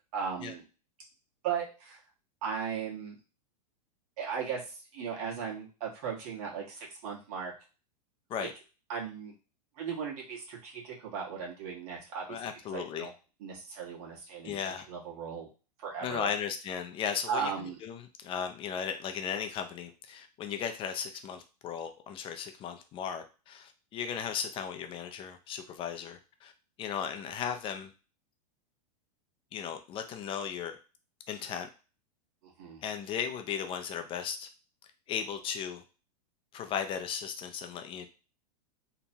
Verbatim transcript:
Yeah. Um, but I'm I guess, you know, as I'm approaching that, like, six-month mark, Right. like, I'm really wanting to be strategic about what I'm doing next, Uh, obviously, because I absolutely. don't necessarily wanna stay in an Yeah. entry-level role No, no, I forever. understand. Yeah, so what you can Um do, um, you know, and like in any company, when you get to that six-month role, I'm sorry, six-month mark, you're gonna have to sit down with your manager, supervisor, you know, and have them, you know, let them know your intent, Mhm. and they would be the ones that are best able to provide that assistance and let you